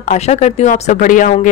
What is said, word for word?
आशा करती हूँ आप सब बढ़िया होंगे।